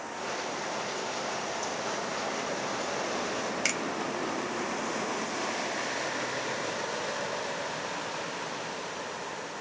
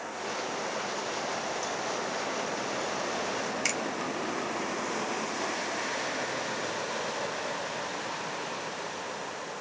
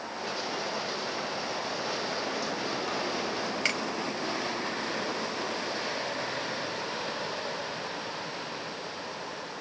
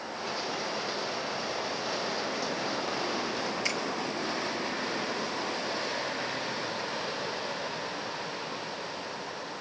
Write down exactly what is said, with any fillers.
(no speech)